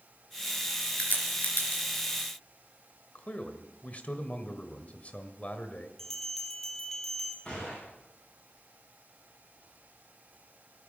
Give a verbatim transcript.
Clearly, we stood among the ruins of some latter-day